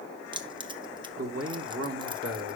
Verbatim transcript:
The way rumor goes,